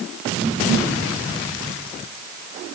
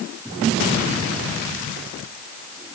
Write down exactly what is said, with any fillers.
(no speech)